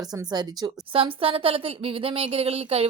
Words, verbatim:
സംസാരിച്ചു. സംസ്ഥാന തലത്തിൽ വിവിധ മേഖലകളിൽ കഴിവ്